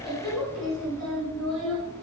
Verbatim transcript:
Estamos presentando